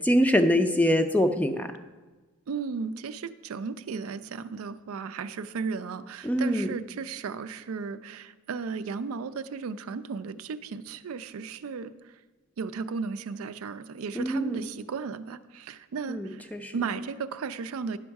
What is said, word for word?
精神的一些作品啊？嗯，其实整体来讲的话，还是分人啊。但是嗯。至少是，呃，羊毛的这种传统的织品确实是有它功能性在这儿的，也是他们的嗯。习惯了吧。那嗯，确实。买这个快时尚的